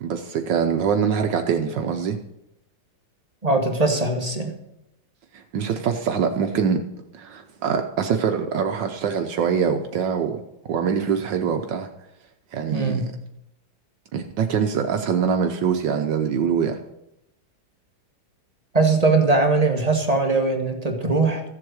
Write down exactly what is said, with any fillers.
بس كان اللي هو ان انا هرجع تاني، فاهم قصدي؟ اه تتفسح بس يعني. مش هتفسح، لا، ممكن اسافر، اروح اشتغل شويه وبتاع و... واعمل لي فلوس حلوه وبتاع يعني. امم. هناك يعني اسهل ان انا اعمل فلوس يعني، ده اللي بيقولوا يعني. حاسس، طب انت عامل ايه؟ مش حاسه عامل ايه أوي ان انت تروح